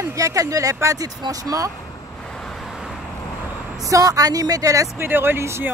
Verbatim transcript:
bien qu'elle ne l'ait pas dite franchement, sont animés de l'esprit de religion.